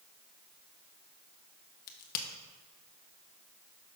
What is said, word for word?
(no speech)